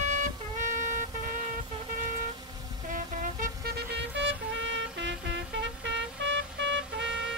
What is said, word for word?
(no speech)